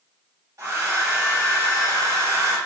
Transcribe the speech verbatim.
(no speech)